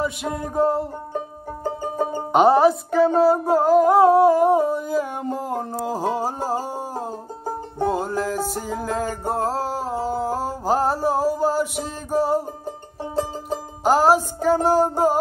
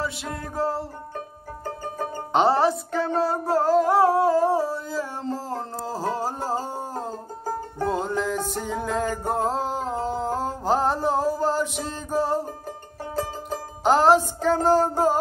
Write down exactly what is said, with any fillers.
গো আজ কেন গো এমন হলো বলেছিলে গো ভালোবাসি গো আজ কেন গো